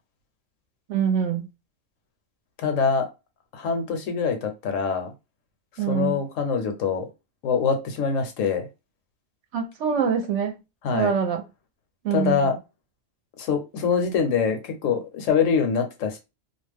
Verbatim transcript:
うんうん。ただ、半年ぐらい経ったら、そうん。の彼女とは終わってしまいまして、あ、そうなんですね。あはい。ららら。うん。ただ、そその時点で結構喋れるようになってたし